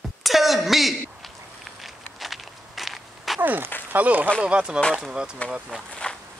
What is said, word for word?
Tell me! Hm, hallo, hallo, warte mal, warte mal, warte mal, warte mal.